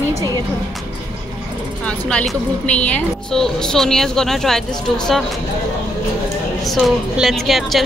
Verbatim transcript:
नहीं चाहिए था। हाँ, सोनाली को भूख नहीं है। सो Sonia is gonna try this dosa. So let's capture